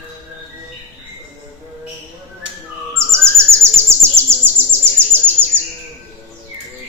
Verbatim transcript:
(no speech)